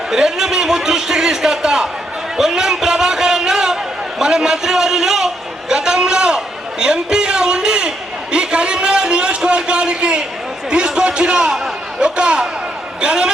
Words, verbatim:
రెండు మేము దృష్టికి తీసుకొస్తా. పొన్నం ప్రభాకర్ అన్న మన మంత్రివర్యులు గతంలో ఎంపీగా ఉండి ఈ కరీంనగర్ నియోజకవర్గానికి తీసుకొచ్చిన ఒక ఘనమైన